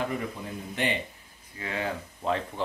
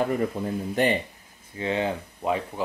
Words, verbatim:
하루를 보냈는데 지금 와이프가